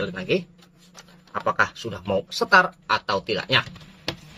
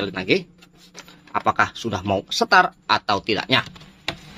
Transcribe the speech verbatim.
lagi, apakah sudah mau start atau tidaknya.